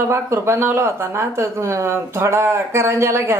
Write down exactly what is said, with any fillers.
कुर्बानावला होता ना तर थोडा करंजाला घ्या